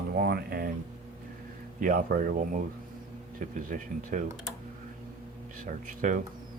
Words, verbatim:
one, and the operator will move to position two. Search two.